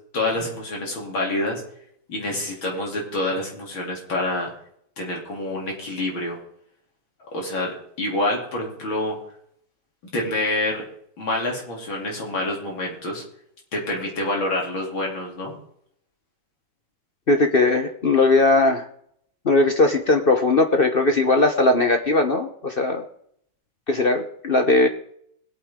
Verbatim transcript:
Todas las emociones son válidas y necesitamos de todas las emociones para tener como un equilibrio. O sea, igual, por ejemplo, tener malas emociones o malos momentos te permite valorar los buenos, ¿no? Fíjate que no lo había, no lo había visto así tan profundo, pero yo creo que es igual hasta las negativas, ¿no? O sea, que será la de